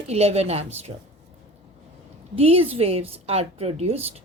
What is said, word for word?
eleven Armstrong. These waves are produced